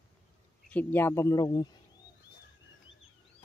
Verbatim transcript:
ฉีดยาบำรุง